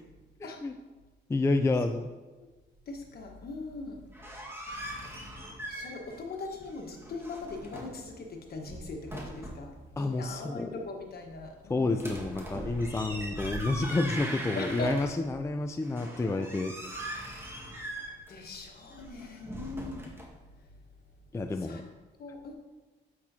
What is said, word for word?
いやいや、ですか、うん、それお友達にもずっと今まで言われ続けてきた人生って感じですか？あ、もうそああいうとう、こみたいな。そうですね、もうなんか、エミさんと同じ感じのことを、羨ましいな、羨ましいなって言われて、いでしょうね。うん。や、でも、最高。うん